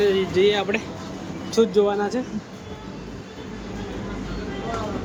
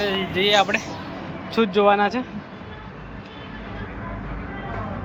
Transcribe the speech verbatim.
જઈએ આપણે શૂઝ જોવાના છે.